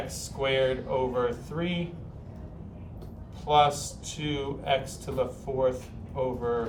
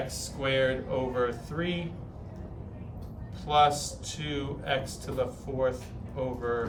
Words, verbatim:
x squared over three plus two x to the fourth over